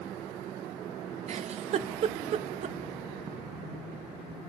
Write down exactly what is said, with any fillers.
(no speech)